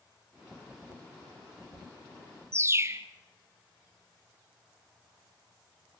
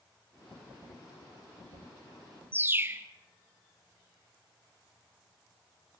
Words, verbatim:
(no speech)